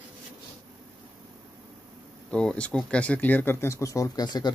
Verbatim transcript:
तो इसको कैसे क्लियर करते हैं, इसको सॉल्व कैसे करते हैं।